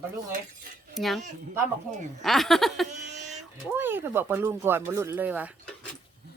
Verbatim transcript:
ปลาลุงเลยยังต้มบักหุ่งอุ้ยไปบอกปลาลุงก่อนบรรลุเลยวะ